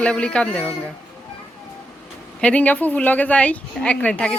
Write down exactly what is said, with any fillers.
বলি কান্দে গঙ্গা সেদিনকে ফুফুর লগে যাই এক রাত থাকি